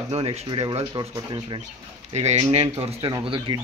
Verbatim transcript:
ಅದನ್ನು ನೆಕ್ಸ್ಟ್ ವೀಡಿಯೋಗಳಲ್ಲಿ ತೋರಿಸ್ಕೊಡ್ತೀನಿ ಫ್ರೆಂಡ್ಸ್. ಈಗ ಎಣ್ಣೆಯನ್ನು ತೋರಿಸ್ತೆ ನೋಡ್ಬೋದು. ಗಿಡ್